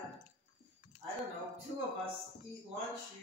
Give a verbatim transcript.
I don't know, two of us eat lunch